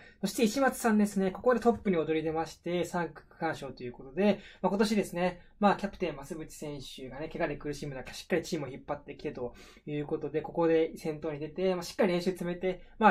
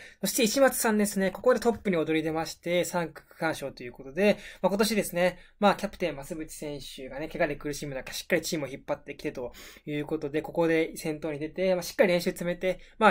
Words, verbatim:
そして石松さんですね、ここでトップに躍り出まして、さん区区間賞ということで、まあ、今年ですね、まあ、キャプテン増渕選手がね、怪我で苦しむ中、しっかりチームを引っ張ってきてということで、ここで先頭に出て、まあ、しっかり練習詰めて、まあ、